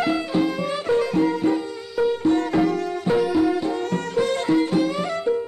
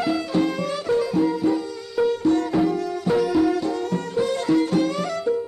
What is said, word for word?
(no speech)